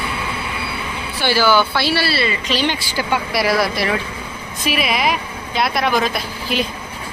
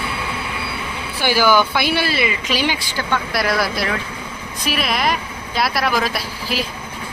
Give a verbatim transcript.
So ಇದು final climax step ಆಗ್ತಾ ಇರೋದು ಅಂತ ನೋಡಿ. ಸೀರೆ ಯಾವ ಥರ ಬರುತ್ತೆ ಇಲ್ಲಿ